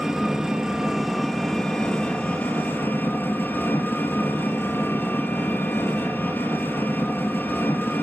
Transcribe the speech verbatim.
(no speech)